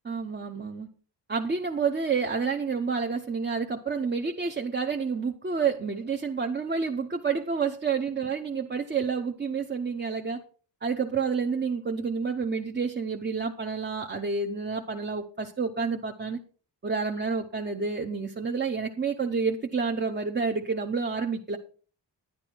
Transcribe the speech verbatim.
ஆமா, ஆமாமா. அப்டின்னும்போது அதெல்லாம் நீங்க ரொம்ப அழகா சொன்னீங்க. அதுக்கப்புறம் இந்த மெடிடேஷனுக்காக நீங்க புக்கு மெடிடேஷன் பண்றோமோ இல்லையோ புக்கு படிப்போம் ஃபர்ஸ்ட்டு அப்டின்ற மாரி நீங்க படிச்ச எல்லா புக்கையுமே சொன்னீங்க அழகா. அதுக்கப்புறம் அதுலேருந்து நீங்க கொஞ்சம் கொஞ்சமா இப்ப மெடிடேஷன் எப்படிலாம் பண்ணலாம்? அது என்னலாம் பண்ணலாம்? ஃபர்ஸ்ட்டு உட்காந்து பார்க்கலான்னு ஒரு அரை மணி நேரம் உட்காந்தது. நீங்க சொன்னதெல்லாம் எனக்குமே கொஞ்சம் எடுத்துக்கலான்ற மாரி தான் இருக்கு. நம்மளும் ஆரம்பிக்கலாம்.